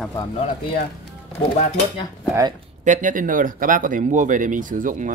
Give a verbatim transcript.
Sản phẩm đó là cái bộ ba thớt nhá. Đấy, Tết nhất đến nơi rồi. Các bác có thể mua về để mình sử dụng